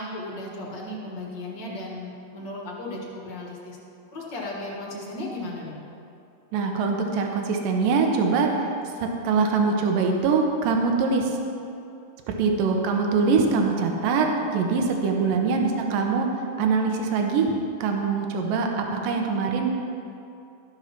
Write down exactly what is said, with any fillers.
Aku udah coba nih pembagiannya dan menurut aku udah cukup realistis. Terus cara biar konsistennya gimana dong? Nah, kalau untuk cara konsistennya, coba setelah kamu coba itu, kamu tulis. Seperti itu, kamu tulis, kamu catat, jadi setiap bulannya bisa kamu analisis lagi, kamu coba apakah yang kemarin